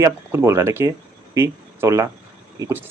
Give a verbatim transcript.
आप खुद बोल रहा है, देखिए पी सोलह ये कुछ